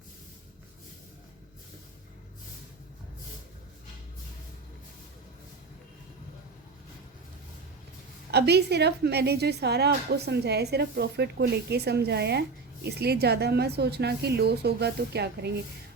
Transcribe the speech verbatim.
अभी सिर्फ मैंने जो सारा आपको समझाया सिर्फ प्रॉफिट को लेके समझाया है, इसलिए ज़्यादा मत सोचना कि लॉस होगा तो क्या करेंगे।